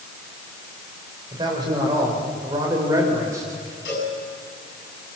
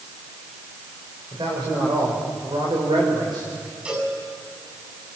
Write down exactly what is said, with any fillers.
But that was not all. The robin redbreast